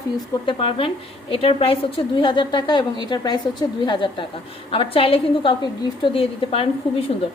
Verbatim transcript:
Use করতে পারবেন। এটার প্রাইস হচ্ছে দুই হাজার টাকা এবং এটার প্রাইস হচ্ছে দুই হাজার টাকা। আবার চাইলে কিন্তু কাউকে গিফটও দিয়ে দিতে পারেন, খুবই সুন্দর।